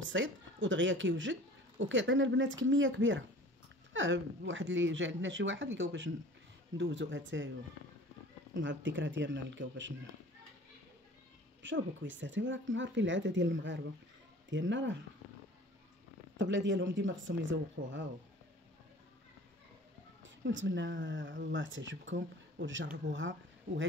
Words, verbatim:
بسيط ودغيا كيوجد وكيعطينا البنات كميه كبيره. اه واحد اللي جا عندنا شي واحد لقاو باش ندوزو اتاي ونهار الذكرى ديالنا لقاو باش نشربوا كويسات. راكم عارفين العاده ديال المغاربه ديالنا، راه الطبله ديالهم ديما خصهم يزوقوها. ونتمنى الله تعجبكم وتجربوها.